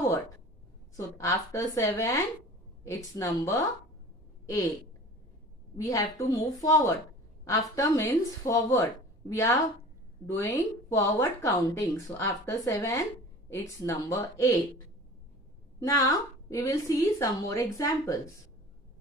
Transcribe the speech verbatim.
word. So after seven, it's number eight. We have to move forward. After means forward. We are doing forward counting. So after seven, it's number eight. Now we will see some more examples.